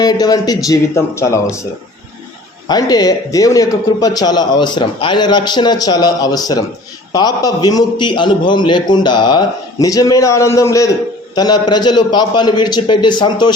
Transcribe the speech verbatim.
అనేటువంటి జీవితం చాలా అవసరం. అంటే దేవుని యొక్క కృప చాలా అవసరం, ఆయన రక్షణ చాలా అవసరం. పాప విముక్తి అనుభవం లేకుండా నిజమైన ఆనందం లేదు. తన ప్రజలు పాపాన్ని విడిచిపెట్టి సంతోష